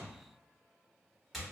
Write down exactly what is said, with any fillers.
(no speech)